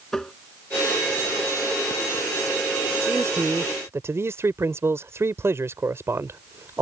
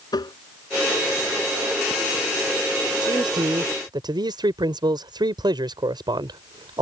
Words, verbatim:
It seems to me that to these three principles, three pleasures correspond.